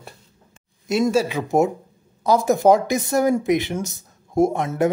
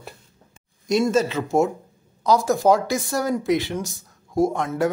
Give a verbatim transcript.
In that report, of the forty-seven patients who underwent